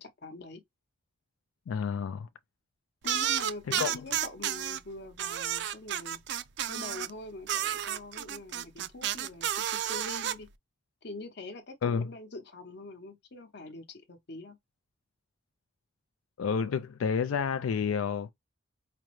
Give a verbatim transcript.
chắc chắn đấy. Ờ. Nhưng mà Thế cái, cậu những cái cậu mà vừa vào cái ngày cái đầu thôi mà cậu cho ví dụ như là mấy cái thuốc như là Citrulline đi thì như thế là cách cậu ừ vẫn đang dự phòng thôi mà đúng không? Chứ đâu phải điều trị hợp lý đâu. ừ thực tế ra thì ờ,